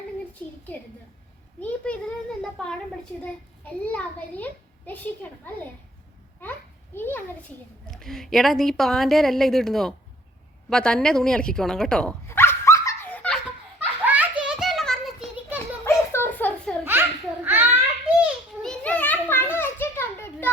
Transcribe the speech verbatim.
ഇങ്ങനെ ചിരിക്കരുത്. നീ ഇപ്പൊ ഇതിൽ നിന്ന് എന്താ പാഠം പഠിച്ചത്? എല്ലാവരെയും രക്ഷിക്കണം അല്ലേ? ഇനി അങ്ങനെ ചെയ്യരുത്. എടാ നീ പാൻ്റെയല്ല ഇത് ഇടുന്നോ? അപ്പൊ തന്നെ തുണി അലക്കിക്കോണം കേട്ടോ.